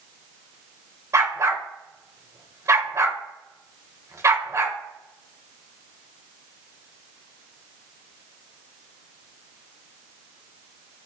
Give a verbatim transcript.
(no speech)